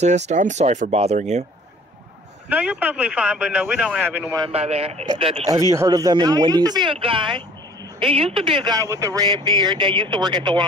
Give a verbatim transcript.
Sister, I'm sorry for bothering you. No, you're perfectly fine, but no, we don't have anyone by there. Have you heard of them in no, Wendy's? It used to be a guy. It used to be a guy with a red beard that used to work at the